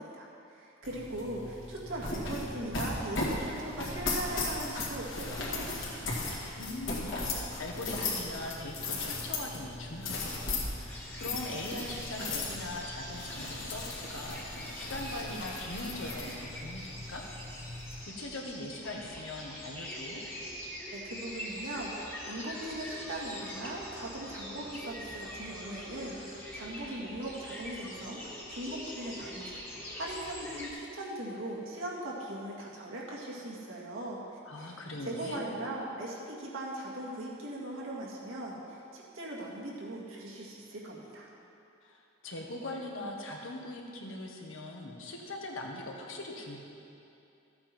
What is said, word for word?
그리고 추천 알고리즘이나 데이터가 필요하다는 알고리즘이나 데이터 출처화되는 중요해요. 그럼 에이아이 시장 앱이나 자동차 서비스가 시간 관리나 기능 조절에 도움이 될까? 구체적인 예시가 있으면 알려줘. 네, 그 부분은요. 인공지능 수단이나 자동 장보기 서비스 같은 경우에는 장보기 목록 자동 생성, 중복기능의 방지, 할인 상품 추천 등으로 시간과 비용을 다 절약하실 수 있어요. 아, 그래. 제공할이나 레시피 기반 자동 구입 기능을 활용하시면 식재료 낭비도 줄이실 수 있을 겁니다. 재고 관리나 자동 구입 기능을 쓰면 식자재 낭비가 확실히 줄